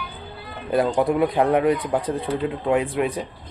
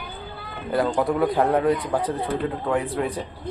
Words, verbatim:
দেখো কতগুলো খেলনা রয়েছে, বাচ্চাদের ছোটো ছোটো টয়েস রয়েছে।